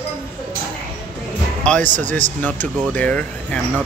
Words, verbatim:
I suggest not to go there and not